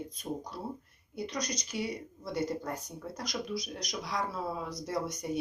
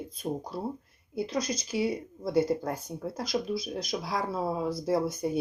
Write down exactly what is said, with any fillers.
цукру і трошечки води теплесенької, так, щоб, дуже, щоб гарно збилося яєчко.